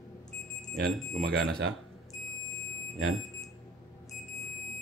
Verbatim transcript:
Yan, gumagana siya. Yan.